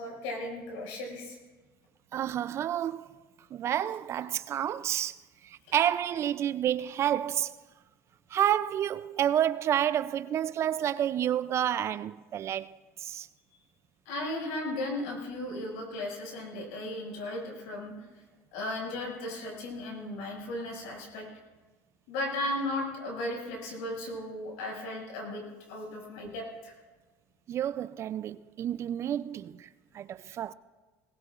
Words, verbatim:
or carrying groceries. Uh-huh. Well, that counts. Every little bit helps. Have you ever tried a fitness class like a yoga and pilates? I have done a few yoga classes and I enjoyed from uh, enjoyed the stretching and mindfulness aspect. But I'm not uh, very flexible, so I felt a bit out of my depth. Yoga can be intimidating at a first.